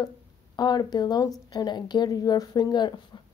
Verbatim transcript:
all belongs and get your finger